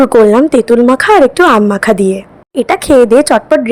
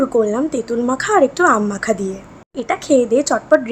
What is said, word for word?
করলাম তেঁতুল মাখা আর একটু আম মাখা দিয়ে। এটা খেয়ে দিয়ে চটপট